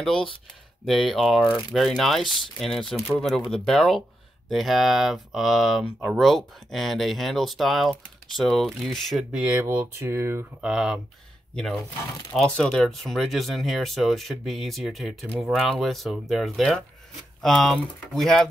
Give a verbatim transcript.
handles. They are very nice, and it's an improvement over the barrel. They have um, a rope and a handle style, so you should be able to, um, you know, also there's some ridges in here, so it should be easier to, to move around with, so there's there. Um, we have